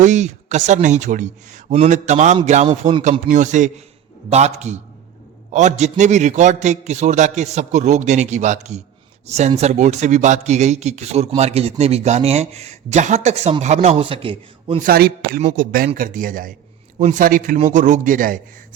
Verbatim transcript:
कोई कसर नहीं छोड़ी। उन्होंने तमाम ग्रामोफोन कंपनियों से बात की और जितने भी रिकॉर्ड थे किशोर दा के सबको रोक देने की बात की। सेंसर बोर्ड से भी बात की गई कि किशोर कुमार के जितने भी गाने हैं, जहां तक संभावना हो सके उन सारी फिल्मों को बैन कर दिया जाए, उन सारी फिल्मों को रोक दिया जाए।